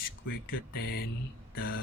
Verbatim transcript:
is greater than the